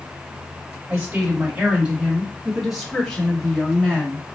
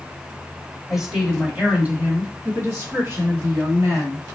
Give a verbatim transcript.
I stated my errand to him with a description of the young man.